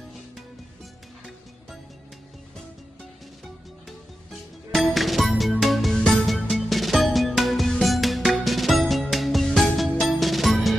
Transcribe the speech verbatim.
(no speech)